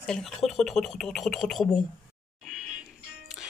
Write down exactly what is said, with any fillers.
Ça a l'air trop trop trop trop trop trop trop trop bon.